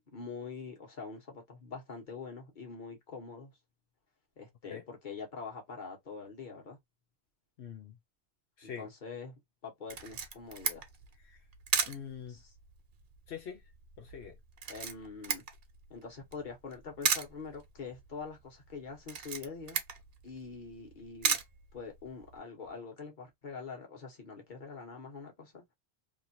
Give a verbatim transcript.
muy, o sea, unos zapatos bastante buenos y muy cómodos, este, Ok. porque ella trabaja parada todo el día, ¿verdad? Mm, sí. Entonces va a poder tener su comodidad. Mm, sí, sí, prosigue. Em, entonces podrías ponerte a pensar primero qué es todas las cosas que ella hace en su día a día y, y pues un, algo, algo que le puedas regalar. O sea, si no le quieres regalar nada más una cosa,